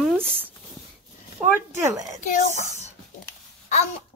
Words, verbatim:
or Dylan's? Um.